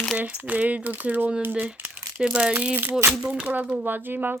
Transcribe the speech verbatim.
네, 내일도 들어오는데 제발 이번, 이번 거라도 마지막